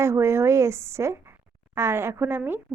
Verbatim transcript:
হয়ে হয়ে এসছে। আর এখন আমি